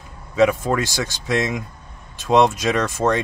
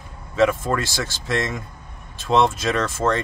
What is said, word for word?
We've got a forty-six ping, twelve jitter, four eighty